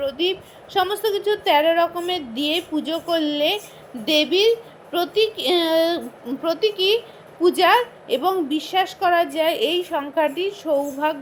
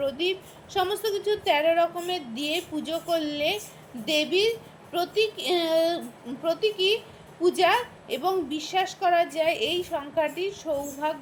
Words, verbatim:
প্রদীপ সমস্ত কিছু তেরো রকমের দিয়ে পুজো করলে দেবীর প্রতীক প্রতীকী পূজা এবং বিশ্বাস করা যায় এই সংখ্যাটি সৌভাগ্য